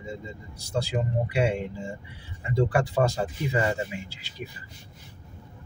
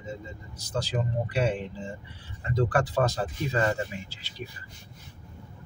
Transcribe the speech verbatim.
الستاسيونمون كاين، عنده كات فاصاد، كيف هذا ما ينجحش؟ كيفاه؟